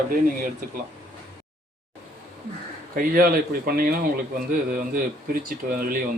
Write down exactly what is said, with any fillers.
அப்படியே நீங்கள் எடுத்துக்கலாம். கையால் இப்படி பண்ணிங்கன்னா உங்களுக்கு வந்து இது வந்து பிரிச்சுட்டு வெளியே வந்து